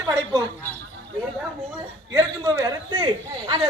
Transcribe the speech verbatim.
படைப்போம். இருக்கும் போது அறுத்து அந்த